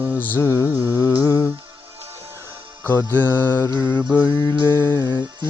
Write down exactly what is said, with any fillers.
Kader böyle